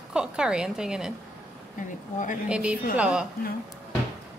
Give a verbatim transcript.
curry and thing in it? Any, or any, any flour? flour? No.